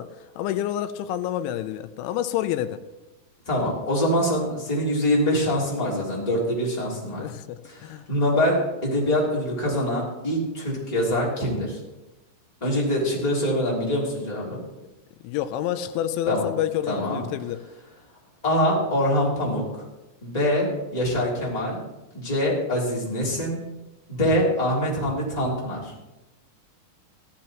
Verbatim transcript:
Ama genel olarak çok anlamam yani edebiyattan. Ama sor gene de. Tamam. O zaman sana, senin yüzde yirmi beş şansın var zaten. Dörtte bir şansın var. Nobel Edebiyat Ödülü kazanan ilk Türk yazar kimdir? Öncelikle şıkları söylemeden biliyor musun cevabı? Yok ama şıkları söylersen tamam, belki oradan tamam. yürütebilirim. A. Orhan Pamuk, B. Yaşar Kemal, C. Aziz Nesin, D. Ahmet Hamdi Tanpınar.